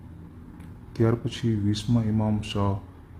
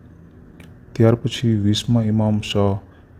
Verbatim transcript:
ત્યાર પછી વીસમા ઇમામ શાહ